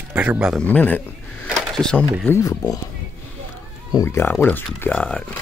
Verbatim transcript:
better by the minute. It's just unbelievable. What we got? What else we got?